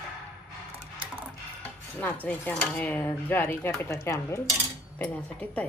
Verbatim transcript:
नाचणीच्या ज्वारीच्या पिठाचे आंबील पिण्यासाठी तयार.